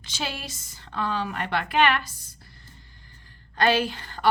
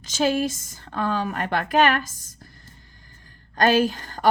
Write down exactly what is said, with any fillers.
Chase. Um, I bought gas. I